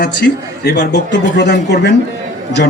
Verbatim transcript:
আছি। এবার বক্তব্য প্রদান করবেন জন